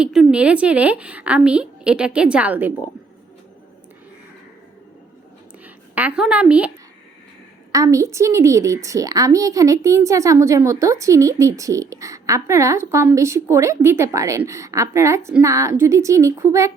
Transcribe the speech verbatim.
একটু নেড়ে চেড়ে আমি এটাকে জাল দেব। এখন আমি আমি চিনি দিয়ে দিচ্ছি। আমি এখানে তিন চা চামচের মতো চিনি দিচ্ছি, আপনারা কম বেশি করে দিতে পারেন। আপনারা না যদি চিনি খুব এক